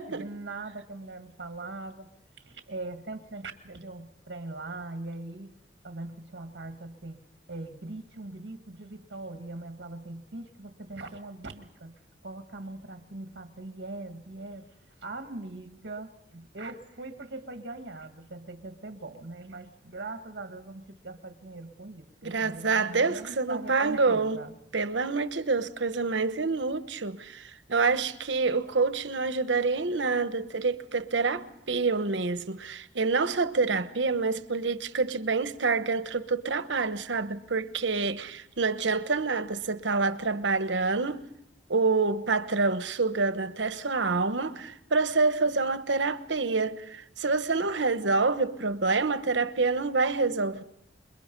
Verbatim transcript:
nada que a mulher me falava. É, sempre tinha que escrever um trem lá, e aí eu lembro que tinha uma parte assim, é, grite um grito de vitória, e a mulher falava assim, finge que você venceu uma luta, coloca a mão pra cima e faça yes, yes. Amiga, eu fui porque foi ganhado, pensei que ia ser bom, né? Mas graças a Deus eu não tive que gastar dinheiro com isso. Graças a Deus que você não pagou. Pelo amor de Deus, coisa mais inútil. Eu acho que o coach não ajudaria em nada, teria que ter terapia mesmo. E não só terapia, mas política de bem-estar dentro do trabalho, sabe? Porque não adianta nada você estar lá trabalhando, o patrão sugando até sua alma, para você fazer uma terapia. Se você não resolve o problema, a terapia não vai resolver.